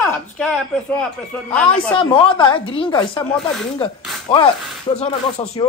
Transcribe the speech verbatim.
Ah, diz que é a pessoa, a pessoa não é. Ah, isso é moda, é gringa, isso é moda gringa. Olha, deixa eu dizer um negócio ao senhor.